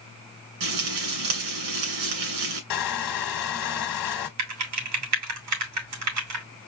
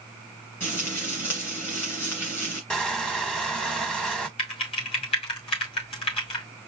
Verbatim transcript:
(no speech)